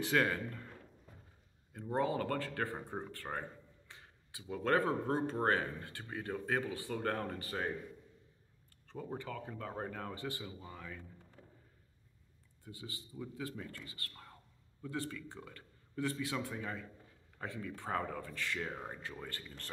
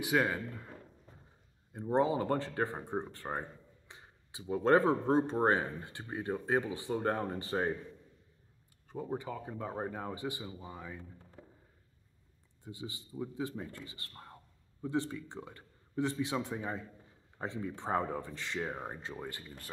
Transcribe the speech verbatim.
said, and we're all in a bunch of different groups, right? So whatever group we're in, to be able to slow down and say, so what we're talking about right now, is this in line? Does this, would this make Jesus smile? Would this be good? Would this be something I, I can be proud of and share, enjoy, and